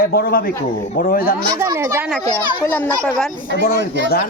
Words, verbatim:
বড় ভাবি কো বড় ভাই জান না জানে জানা কে কইলাম না কয়বার বড় ভাই কো জান